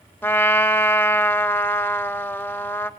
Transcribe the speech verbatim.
(no speech)